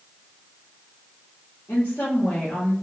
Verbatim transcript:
In some way, on